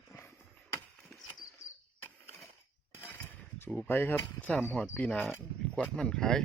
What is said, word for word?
สู่ไปครับสามหอดปีหนากวดมันขาย